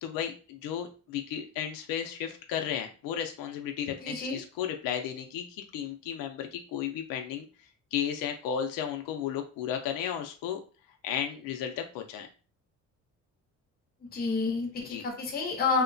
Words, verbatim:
तो भाई जो वीकेंड्स पे शिफ्ट कर रहे हैं वो रेस्पॉन्सिबिलिटी रखते जी, हैं इस जी। चीज़ को रिप्लाई देने की कि टीम की मेंबर की कोई भी पेंडिंग केस है, कॉल्स हैं, उनको वो लोग पूरा करें और उसको एंड रिजल्ट तक पहुंचाएं। जी, देखिए जी। काफ़ी सही अ